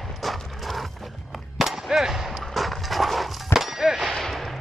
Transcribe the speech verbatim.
Hey! Hey!